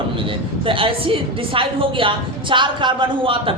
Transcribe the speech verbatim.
मिले। तो ऐसे डिसाइड हो गया, चार कार्बन हुआ तब